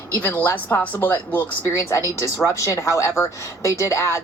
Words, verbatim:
even less possible that we'll experience any disruption. However, they did add